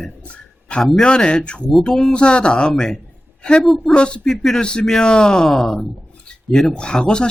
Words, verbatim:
반면에 조동사 다음에 have 플러스 pp를 쓰면 얘는 과거사